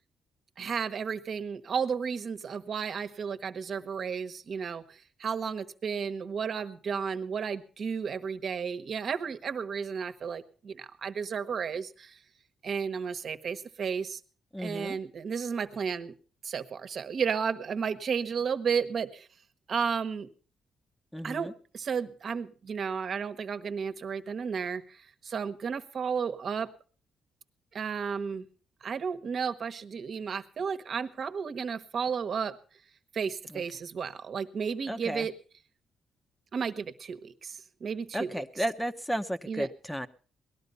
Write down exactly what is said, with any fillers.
have everything, all the reasons of why I feel like I deserve a raise, you know, how long it's been, what I've done, what I do every day. Yeah, every every reason I feel like, you know, I deserve a raise. And I'm gonna say it face to face. Mhm. And, and this is my plan so far. So, you know, I, I might change it a little bit, but um I don't, Mhm. so I'm, you know, I don't think I'll get an answer right then and there. So I'm gonna follow up. Um, I don't know if I should do email. I feel like I'm probably gonna follow up face to face Okay. as well. Like maybe give Okay. it, I might give it two weeks, maybe two Okay. weeks. That that sounds like a You know, good time.